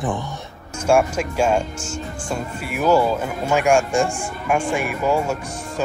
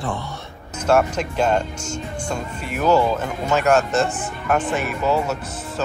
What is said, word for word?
Oh. Stop to get some fuel, and oh my god, this acai bowl looks so